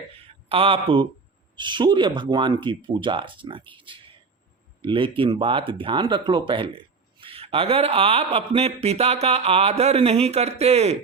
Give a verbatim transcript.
आप सूर्य भगवान की पूजा अर्चना कीजिए। लेकिन बात ध्यान रख लो, पहले अगर आप अपने पिता का आदर नहीं करते